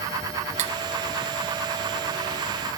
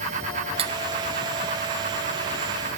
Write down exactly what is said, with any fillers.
(no speech)